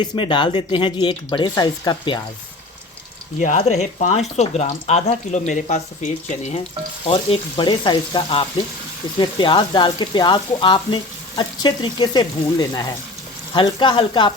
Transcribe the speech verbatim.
इसमें डाल देते हैं जी एक बड़े साइज़ का प्याज। याद रहे पाँच सौ ग्राम, आधा किलो मेरे पास सफ़ेद चने हैं और एक बड़े साइज़ का आपने इसमें प्याज डाल के प्याज को आपने अच्छे तरीके से भून लेना है। हल्का हल्का आप